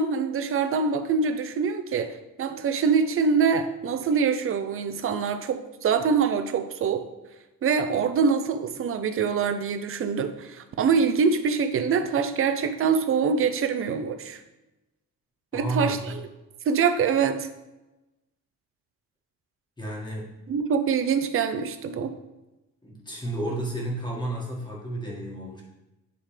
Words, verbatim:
Hani, dışarıdan bakınca düşünüyor ki, "Ya, taşın içinde nasıl yaşıyor bu insanlar? Çok zaten hava çok soğuk ve orada nasıl ısınabiliyorlar?" diye düşündüm. Ama ilginç bir şekilde taş gerçekten soğuğu geçirmiyormuş ve Aa, taşlar sıcak, evet. yani Çok ilginç gelmişti bu. şimdi orada senin kalman aslında farklı bir deneyim olmuş.